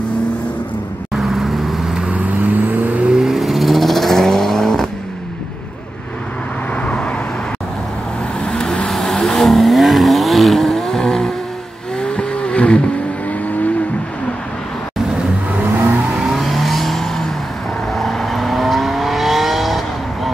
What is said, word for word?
(no speech)